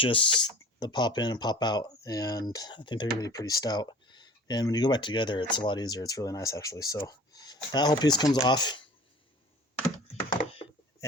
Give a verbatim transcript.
just the pop in and pop out, and I think they're going to be pretty stout. And when you go back together, it's a lot easier. It's really nice, actually. So that whole piece comes off.